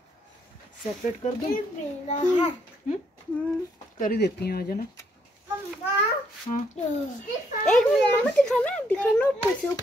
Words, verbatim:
Separate कर दो। कर ही देती हूँ, आ जाना। हाँ एक मिनट दिखाना दिखाना ऊपर से।